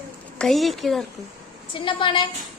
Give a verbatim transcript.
கையை கீழே இருக்கும். சின்ன பானை